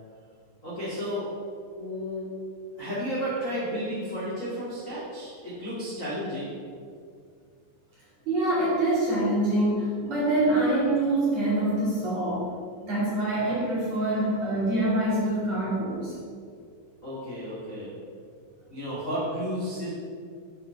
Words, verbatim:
Okay, so mm, have you ever tried building furniture from scratch? It looks challenging. Yeah, it is challenging, but then I am too scared of the saw. That's why I prefer uh, D I Ys with cardboards. Okay, okay. You know, hot glues